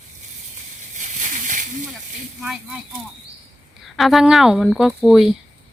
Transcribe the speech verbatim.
มันอยากติดไม่ไม่ออกเอาทางเงามันก็คุย